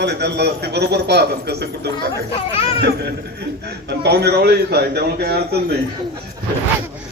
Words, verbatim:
त्यांना ते बरोबर पाहतात कसं कुठं टाकायचं आणि पाहुणे रावळे इथं आहे त्यामुळे काही अडचण नाही.